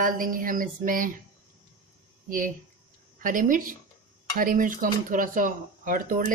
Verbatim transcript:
डाल देंगे हम इसमें ये हरी मिर्च। हरी मिर्च को हम थोड़ा सा और तोड़ लेते